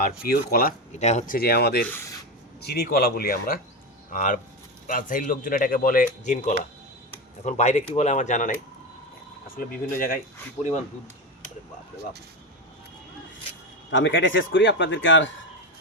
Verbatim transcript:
আর pure কলা, এটা হচ্ছে যে আমাদের চিনি কলা বলি আমরা, আর রাজশাহীর লোকজন এটাকে বলে জিন কলা। এখন বাইরে কি বলে আমার জানা নাই, আসলে বিভিন্ন জায়গায় কী পরিমাণ দুধ, বাপরে বাপ। আমি কেটে শেষ করি, আপনাদেরকে আর